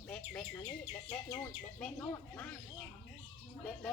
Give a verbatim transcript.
แบะแบะนะนี่แบะแบะนู่นแบะแบะนู่นมาแบะแบะ